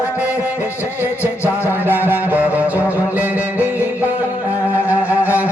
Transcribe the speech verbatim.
এসেছে যারা